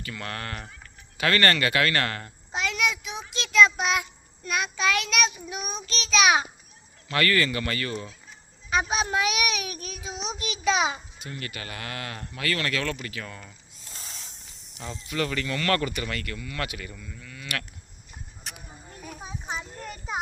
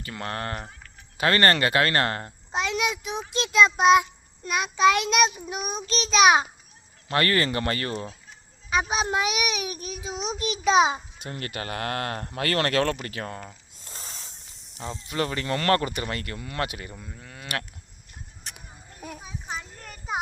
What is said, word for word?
மா கவினா எங்க கவினா கவினா தூக்கிட்டாப்பா நான் கவினா தூக்கிட்டா மயு எங்க மயு அப்பா மயு தூக்கிட்டா தூங்கிட்டாளா மயு உனக்கு எவ்வளவு பிடிக்கும் அவ்வளவு பிடிக்கும் அம்மா கொடுத்துரு மைக்கு அம்மா சொல்லிரும்